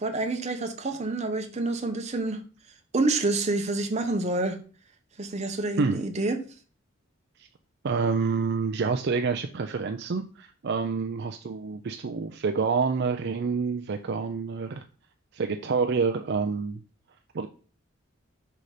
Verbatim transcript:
wollte eigentlich gleich was kochen, aber ich bin noch so ein bisschen unschlüssig, was ich machen soll. Ich weiß nicht, hast du da irgendeine Hm. Idee? Ähm, ja, hast du irgendwelche Präferenzen? Ähm, hast du, bist du Veganerin, Veganer, Vegetarier? Ähm, oder